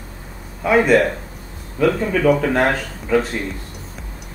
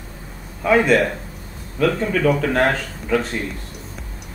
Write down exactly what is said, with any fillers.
Hi there, welcome to Doctor Nash Drug Series.